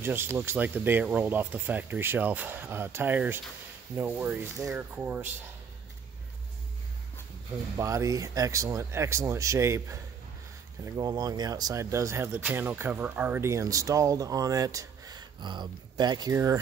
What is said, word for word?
Just looks like the day it rolled off the factory shelf. Uh, tires, no worries there, of course. Whole body, excellent, excellent shape. Kind of go along the outside, does have the tonneau cover already installed on it. Uh, back here,